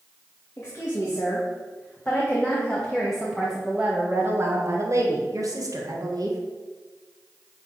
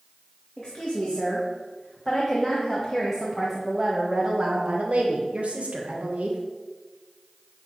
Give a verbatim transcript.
Excuse me, sir, but I could not help hearing some parts of the letter read aloud by the lady, your sister, I believe.